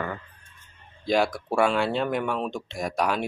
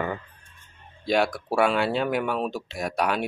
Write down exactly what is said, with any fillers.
Ya kekurangannya memang untuk daya tahan